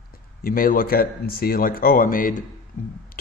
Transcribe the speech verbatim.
You may look at and see like, oh, I made